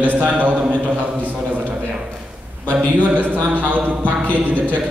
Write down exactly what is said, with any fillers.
understand all the mental health disorders that are there. But do you understand how to package the tech